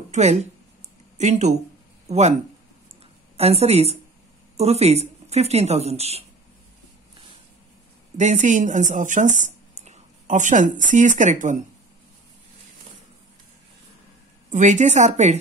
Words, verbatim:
twelve into one. Answer is rupees fifteen thousand. Then see in answer options. Option C is correct one. Wages are paid